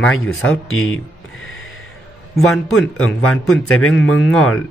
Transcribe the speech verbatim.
มาอยู่เศร้าตีวันปุ่นเอิงวันปุ่นใจเบ้งเมืองงอ